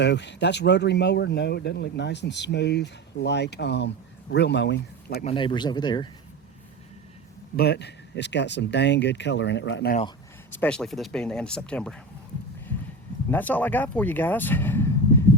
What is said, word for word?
So that's rotary mower. No, it doesn't look nice and smooth like um, real mowing, like my neighbors over there. But it's got some dang good color in it right now, especially for this being the end of September. And that's all I got for you guys.